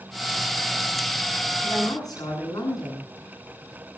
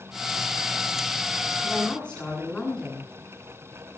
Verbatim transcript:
They're not starting London.